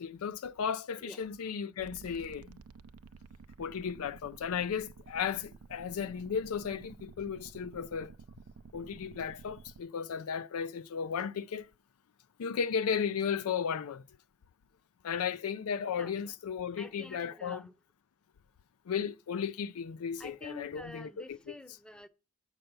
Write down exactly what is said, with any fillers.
in terms of cost Yeah. efficiency, you can say O T T platforms, and I guess as as an Indian society, people will still prefer O T T platforms because at that price, it's for one ticket, you can get a renewal for one month. And I think that Yeah. audience through I O T T think uh, platform will only keep I increasing, and I think don't think uh, it will this decrease. is uh,